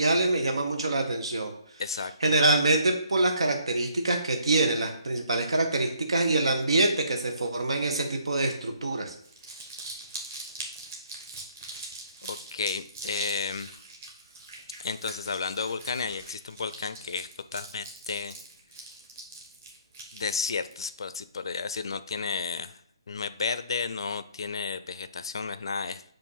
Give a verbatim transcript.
me llama mucho la atención. Exacto. Generalmente por las características que tiene, las principales características y el ambiente que se forma en ese tipo de estructuras. Ok, eh, entonces hablando de volcanes, ahí existe un volcán que es totalmente desierto, por así podría decir, no tiene, no es verde, no tiene vegetación, no es nada, es